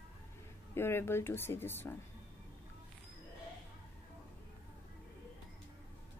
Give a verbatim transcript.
you're able to see this one.